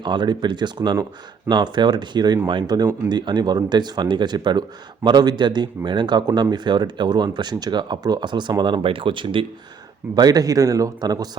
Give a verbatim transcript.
Already పెళ్లి చేసుకున్నాను, నా ఫేవరెట్ హీరోయిన్ మా ఇంట్లోనే ఉంది అని వరుణ్ తేజ్ ఫన్నీగా చెప్పాడు. మరో విద్యార్థి మేడం కాకుండా మీ ఫేవరెట్ ఎవరు అని ప్రశ్నించగా అప్పుడు అసలు సమాధానం బయటకు వచ్చింది. బయట హీరోయిన్లలో తనకు